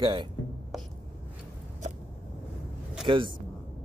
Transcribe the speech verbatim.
Okay. Because